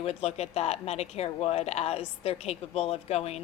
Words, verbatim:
would look at that, Medicare would, as they're capable of going